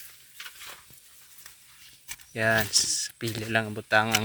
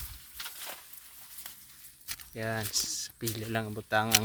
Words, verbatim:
Yan, pili lang ang butangang